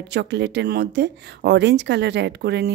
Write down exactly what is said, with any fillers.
চকলেটের মধ্যে orange colour add করে